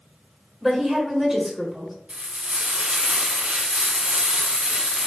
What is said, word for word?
But he had religious scruples.